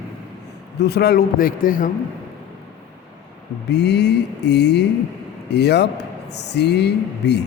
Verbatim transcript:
दूसरा लूप देखते हैं हम, B E F C B.